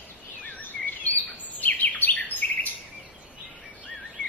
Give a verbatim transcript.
(no speech)